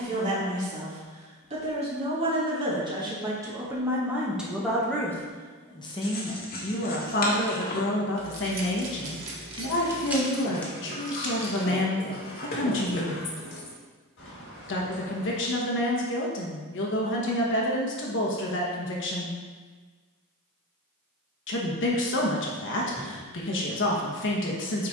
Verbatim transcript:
I feel that myself, but there is no one in the village I should like to open my mind to about Ruth. And seeing that you are a father of a girl about the same age, and I feel you are a true sort of a man, I come to you. Start with a conviction of the man's guilt, and you'll go hunting up evidence to bolster that conviction. Shouldn't think so much of that, because she has often fainted since